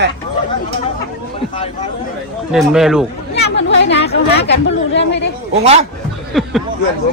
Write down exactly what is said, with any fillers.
เน้นแม่ลูกย่ามมันไว้นะเขาหากันบ่รู้เรื่องเลยดิองค์วะ